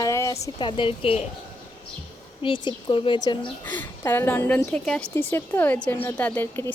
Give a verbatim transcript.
দাঁড়ায় আছি তাদেরকে রিসিভ করবে এর জন্য। তারা লন্ডন থেকে আসতেছে তো এর জন্য তাদেরকে